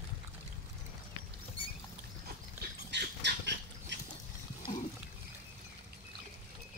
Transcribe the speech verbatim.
(no speech)